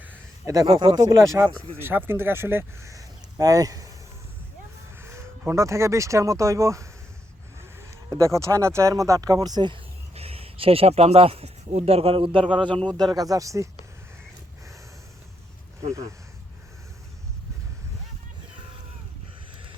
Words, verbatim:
দেখো কতগুলা সাপ সাপ কিন্তু আসলে পনেরো থেকে বিশটার মতো হইব। দেখো চায়না চায়ের মধ্যে আটকা পড়ছে, সেই সাপটা আমরা উদ্ধার করার উদ্ধার করার জন্য উদ্ধারের কাছে আসছি।